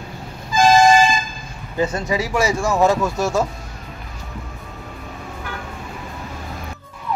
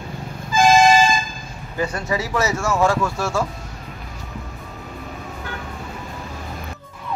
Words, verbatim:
passion ચડી પડે છે તો હરખ વસ્તુ હતો